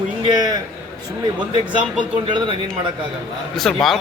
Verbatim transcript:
ಹಿಂಗೆ ಸುಮ್ಮನೆ ಒಂದು ಎಕ್ಸಾಂಪಲ್ ತೊಗೊಂಡು ಹೇಳಿದ್ರೆ ನಾನು ಏನು ಮಾಡೋಕ್ಕಾಗಲ್ಲ ಸರ್.